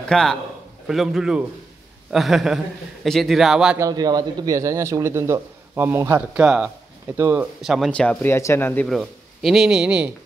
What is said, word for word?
Kak, belum dulu. Isi dirawat, kalau dirawat itu biasanya sulit untuk ngomong harga. Itu sama Japri aja nanti, Bro. Ini ini ini.